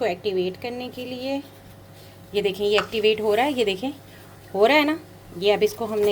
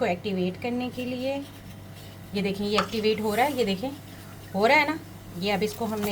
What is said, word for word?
को एक्टिवेट करने के लिए ये देखें ये एक्टिवेट हो रहा है, ये देखें हो रहा है ना। ये अब इसको हमने